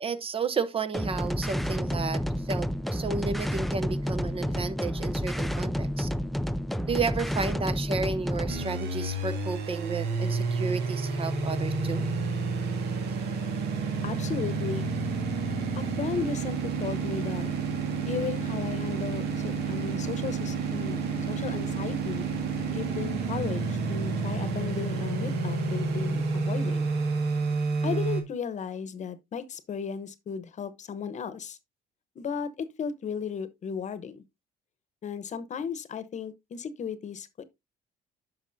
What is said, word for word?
It's also funny how something that felt so limiting can become an advantage in certain contexts. Do you ever find that sharing your strategies for coping with insecurities help others too? Absolutely. A friend recently told me that hearing how I handle so, I mean, social, sus- I mean, social anxiety gave them courage to try attending a meetup they avoiding. I didn't realize that my experience could help someone else, but it felt really re- rewarding. And sometimes I think insecurities